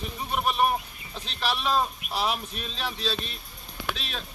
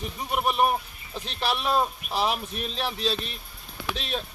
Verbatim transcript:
ਸਿੱਧੂਪੁਰ ਵੱਲੋਂ ਅਸੀਂ ਕੱਲ ਆਹ ਮਸ਼ੀਨ ਲਿਆਂਦੀ ਹੈਗੀ ਜਿਹੜੀ